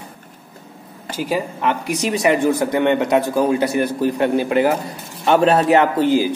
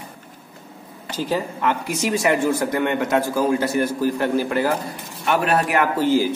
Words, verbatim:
ठीक है, आप किसी भी साइड जोड़ सकते हैं, मैं बता चुका हूँ, उल्टा सीधा से कोई फर्क नहीं पड़ेगा। अब रह गया आपको ये